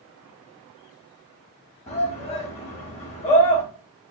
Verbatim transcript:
(no speech)